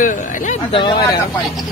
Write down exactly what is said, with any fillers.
Ele adora.